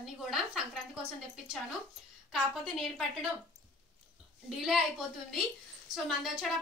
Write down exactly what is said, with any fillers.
అన్నీ కూడా సంక్రాంతి కోసం తెప్పించాను. కాకపోతే నేను పెట్టడం డిలే అయిపోతుంది. సో మంది వచ్చేటప్పుడు